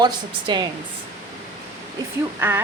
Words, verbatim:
or substance. If you add